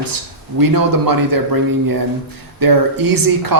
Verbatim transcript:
We know the money they're bringing in. They're easy, cost